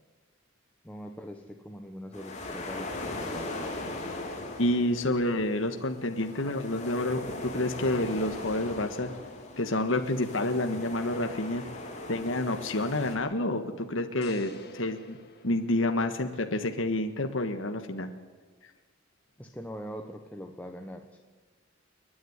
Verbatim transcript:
No me parece como ninguna sobreescritura para los jóvenes. Y sobre los contendientes a los Balón de Oro, ¿tú crees que los jugadores del Barça, que son los principales, la niña Yamal, Rafinha, tengan opción a ganarlo? ¿O tú crees que se diga más entre P S G y Inter por llegar a la final? Es que no veo otro que lo pueda ganar.